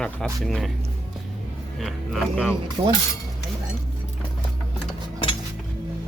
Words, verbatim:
ครับเป็นไงน้ำก็